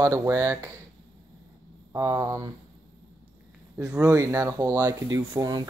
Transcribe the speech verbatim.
out of whack. Um, there's really not a whole lot I could do for him.